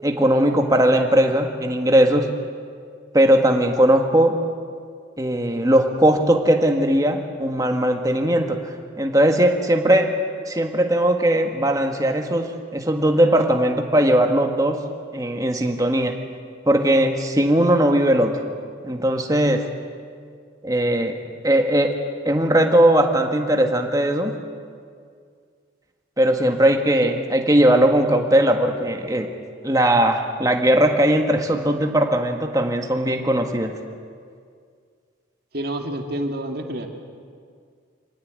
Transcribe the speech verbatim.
económicos para la empresa en ingresos, pero también conozco eh, los costos que tendría un mal mantenimiento. Entonces siempre, siempre tengo que balancear esos, esos dos departamentos para llevar los dos en, en sintonía, porque sin uno no vive el otro. Entonces eh, eh, eh, es un reto bastante interesante eso, pero siempre hay que, hay que llevarlo con cautela, porque eh, la, las guerras que hay entre esos dos departamentos también son bien conocidas. Sí, no, sí te entiendo, Andrés, pero ya.